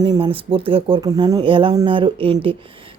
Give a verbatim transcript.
మనస్ఫూర్తిగా కోరుకుంటున్నాను. ఎలా ఉన్నారు ఏంటి?